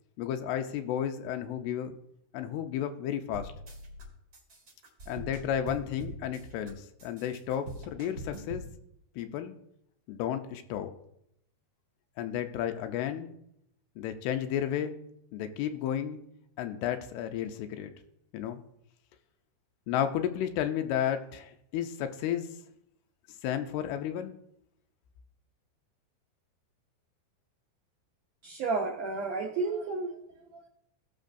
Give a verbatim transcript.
because I see boys and who give and who give up very fast, and they try one thing and it fails and they stop. So real success people don't stop, and they try again, they change their way, they keep going, and that's a real secret, you know. Now could you please tell me that is success same for everyone? Sure. Uh, I think um,